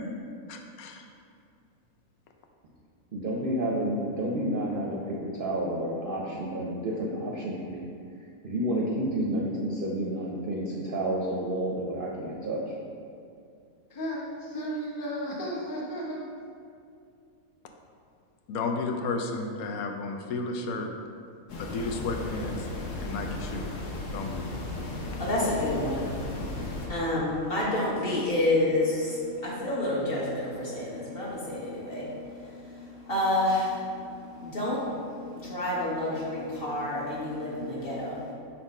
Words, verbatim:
Don't be having, don't be not having a paper towel or an option, a different option for me. If you want to keep these nineteen seventy-nine fancy towels on the wall that I can't touch. seventy-nine. Don't be the person that have on a Fila shirt, Adidas sweatpants, and Nike shoes. Don't be. Oh, that's a good one. Um, my don't be is, I feel a little judgmental for saying this, but I'm gonna say it anyway. Uh, don't drive a luxury car and you live in the ghetto.